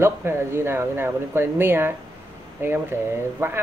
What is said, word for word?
lốc hay là như nào như nào mà liên quan đến me ấy, anh em có thể vã